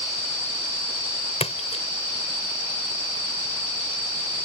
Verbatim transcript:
(no speech)